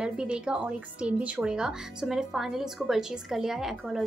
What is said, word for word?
Colour भी देगा और एक स्टेन भी छोड़ेगा। सो मैंने फाइनली इसको परचेज़ कर लिया है एक्वालॉजी